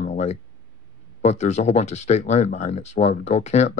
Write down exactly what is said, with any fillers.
But there's a whole bunch of state land behind it, so I would go camp